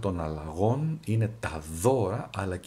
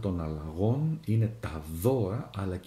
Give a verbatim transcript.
των αλλαγών είναι τα δώρα αλλά